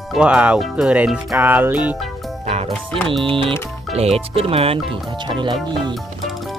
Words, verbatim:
Wow, keren sekali. Taruh sini. Let's go teman, kita cari lagi.